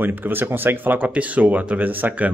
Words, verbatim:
porque você consegue falar com a pessoa através dessa câmera.